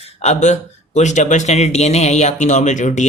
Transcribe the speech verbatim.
अब कुछ double standard DNA है, ये आपकी नॉर्मल जो डी